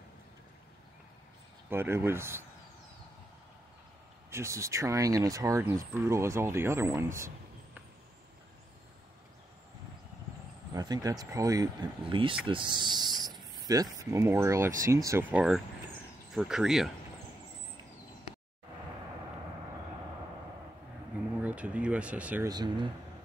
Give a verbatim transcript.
but it was just as trying and as hard and as brutal as all the other ones. I think that's probably at least the fifth memorial I've seen so far for Korea. Memorial to the U S S Arizona.